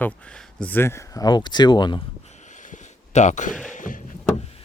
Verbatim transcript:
з аукціону. Так.